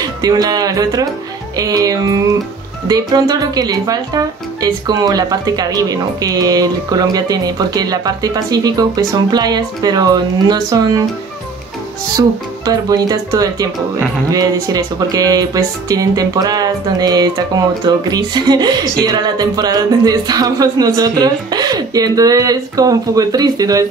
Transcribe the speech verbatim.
de un lado al otro. Eh, de pronto lo que les falta es como la parte Caribe, ¿no? Que Colombia tiene, porque la parte Pacífico pues son playas, pero no son súper bonitas todo el tiempo. Uh-huh. Voy a decir eso, porque pues tienen temporadas donde está como todo gris. Sí. Y era la temporada donde estábamos nosotros. Sí. Y entonces es como un poco triste, ¿no?